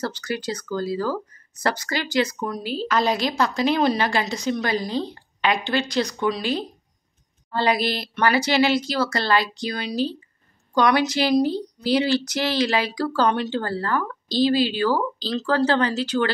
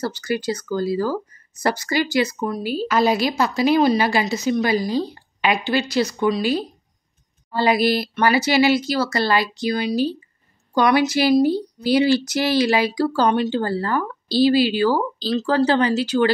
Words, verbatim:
Subscribe చేసుకోలేదో subscribe చేసుకోండి. అలాగే పక్కనే ఉన్న గంట సింబల్ని యాక్టివేట్ చేసుకోండి. అలాగే మన ఛానల్కి ఒక లైక్ ఇవ్వండి, కామెంట్ చేయండి. మీరు ఇచ్చే ఈ లైక్ కామెంట్ వల్ల ఈ వీడియో ఇంకొంతమంది చూడ